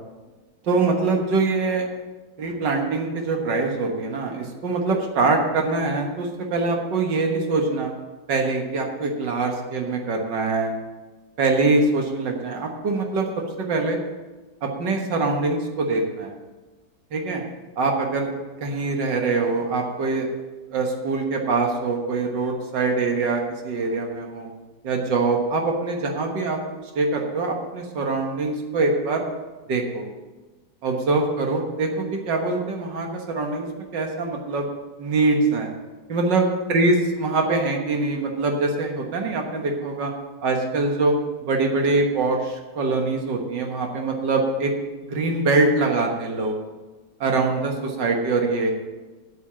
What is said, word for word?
तो मतलब जो ये ट्री प्लांटिंग की जो ड्राइव्स होती है ना, इसको मतलब स्टार्ट करना है तो उससे पहले आपको ये नहीं सोचना पहले कि आपको एक लार्ज स्केल में करना है, पहले ही सोचने लग जाएँ। आपको मतलब सबसे पहले अपने सराउंडिंग्स को देखना है, ठीक है? आप अगर कहीं रह रहे हो, आप कोई अ, स्कूल के पास हो, कोई रोड साइड एरिया किसी एरिया में हो या जॉब, आप अपने जहाँ भी आप स्टे करते हो, आप अपने सराउंडिंग्स को एक बार देखो। ऑब्ज़र्व करो, देखो कि क्या बोलते हैं वहाँ का सराउंडिंग्स में कैसा मतलब नीड्स हैं, कि मतलब ट्रीज़ वहाँ पे हैं कि नहीं, मतलब जैसे होता है नहीं आपने देखा होगा आजकल जो बड़ी-बड़ी पॉश कॉलोनीज़ होती हैं, वहाँ पे मतलब एक ग्रीन बेल्ट लगाते हैं लोग अराउंड द सोसाइटी और ये।